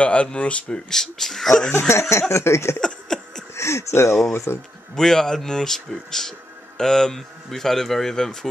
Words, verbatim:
Admiral Spooks. Oh, okay. Say that one more time. We are Admiral Spooks. Um, we've had a very eventful